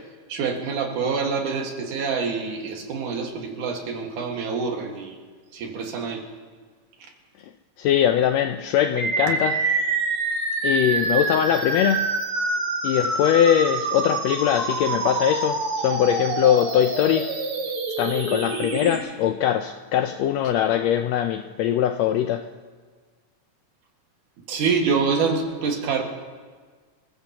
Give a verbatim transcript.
Shrek me la puedo ver las veces que sea y es como esas películas que nunca me aburren y siempre están ahí. Sí, a mí también. Shrek me encanta y me gusta más la primera. Y después otras películas así que me pasa eso son, por ejemplo, Toy Story, también con las primeras, o Cars. Cars uno, la verdad que es una de mis películas favoritas. Sí, yo esas, pues, Car